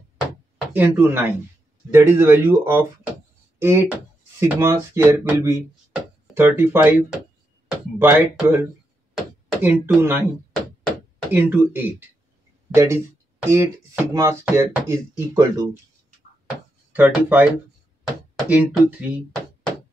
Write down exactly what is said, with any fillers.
into nine, that is the value of eight sigma square will be thirty-five by twelve into nine into eight, that is eight sigma square is equal to thirty-five into three